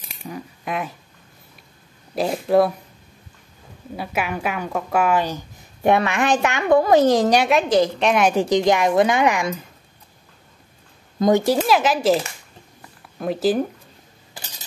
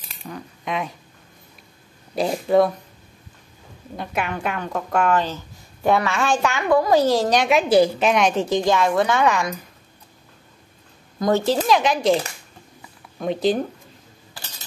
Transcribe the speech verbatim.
Đây, đẹp luôn, nó cong cong co coi. Giờ mã hai mươi tám bốn mươi nghìn nha các anh chị. Cái này thì chiều dài của nó là mười chín nha các anh chị, mười chín.